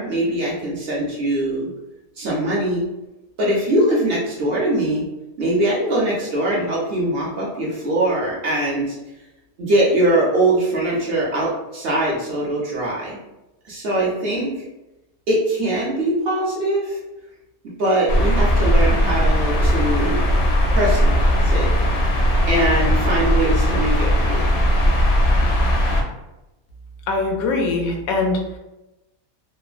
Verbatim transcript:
Maybe I can send you some money. But if you live next door to me, maybe I can go next door and help you mop up your floor and get your old furniture outside so it'll dry. So I think it can be positive, but we have to learn how to personalize it and find ways to make it fun. I agree. And